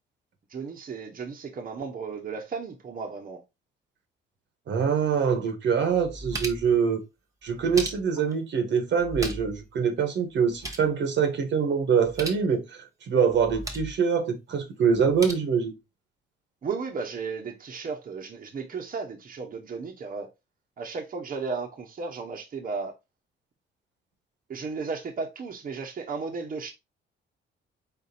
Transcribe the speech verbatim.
Johnny, c'est Johnny, c'est comme un membre de la famille pour moi, vraiment. Ah, donc, ah, je, je, je connaissais des amis qui étaient fans, mais je, je connais personne qui est aussi fan que ça, quelqu'un de membre de la famille, mais tu dois avoir des t-shirts et presque tous les albums, j'imagine. Oui, oui, bah j'ai des t-shirts. euh, Je n'ai je n'ai que ça, des t-shirts de Johnny, car euh, à chaque fois que j'allais à un concert, j'en achetais. Bah, je ne les achetais pas tous, mais j'achetais un modèle de